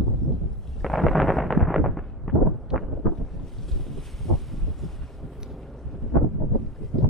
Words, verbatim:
(no speech)